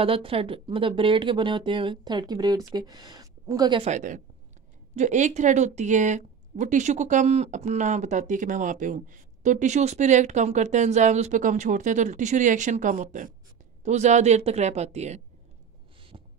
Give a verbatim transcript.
ज़्यादा थ्रेड मतलब ब्रेड के बने होते हैं, थ्रेड की ब्रेड्स के, उनका क्या फ़ायदा है? जो एक थ्रेड होती है वो टिश्यू को कम अपना बताती है कि मैं वहाँ पे हूँ, तो टिश्यू उस पर रिएक्ट कम करते हैं, एंजाइम्स उस पर कम छोड़ते हैं, तो टिश्यू रिएक्शन कम होता है, तो वो ज़्यादा देर तक रह पाती है।